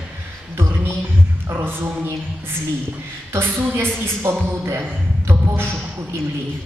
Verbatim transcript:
Дурні, розумні, злі, то сув'язь із облуди, то пошук у імлі.